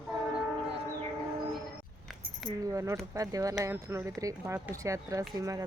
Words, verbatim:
ನೋಡ್ರಪ್ಪ ದೇವಾಲಯ ಅಂತ ನೋಡಿದ್ರಿ ಭಾಳ ಖುಷಿ ಆತ್ರ ಸೀಮಾಗ